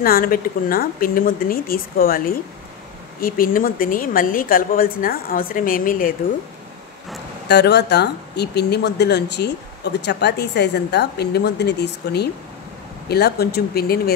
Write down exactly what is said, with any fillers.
నానబెట్టుకున్న పిండి ముద్దని తీసుకోవాలి. ఈ పిండి ముద్దని మళ్ళీ కలపవలసిన అవసరం ఏమీ లేదు. తరువాత ఈ పిండి ముద్దలోంచి ఒక చపాతీ సైజ్ అంతా పిండి ముద్దని తీసుకొని ఇలా కొంచెం పిండిని